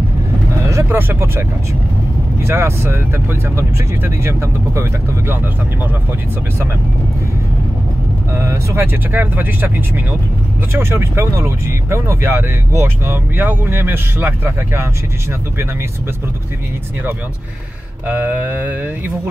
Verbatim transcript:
że proszę poczekać. I zaraz ten policjant do mnie przyjdzie i wtedy idziemy tam do pokoju. I tak to wygląda, że tam nie można wchodzić sobie samemu. Słuchajcie, czekałem dwadzieścia pięć minut. Zaczęło się robić pełno ludzi, pełno wiary, głośno. Ja ogólnie mnie szlak trafia, jak ja mam siedzieć na dupie na miejscu bezproduktywnie, nic nie robiąc. I w ogóle